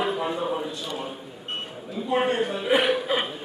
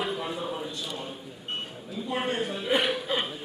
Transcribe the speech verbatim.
ఇంకోటి ఏంటంటే